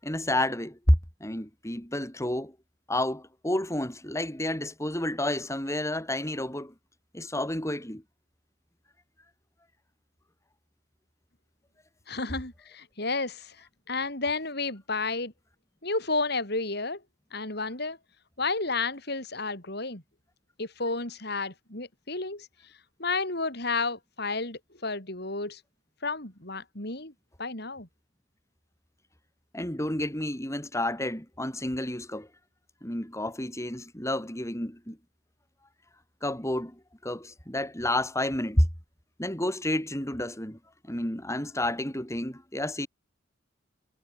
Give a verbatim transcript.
in a sad way. I mean, people throw out old phones like they are disposable toys. Somewhere a tiny robot is sobbing quietly. Yes, and then we buy new phone every year and wonder why landfills are growing. If phones had m- feelings, mine would have filed for divorce from wa- me by now. And don't get me even started on single use cup. I mean, coffee chains loved giving cupboard cups that last five minutes, then go straight into dustbin. I mean, I'm starting to think they are